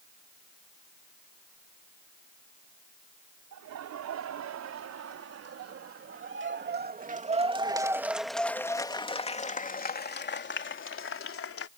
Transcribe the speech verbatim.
(no speech)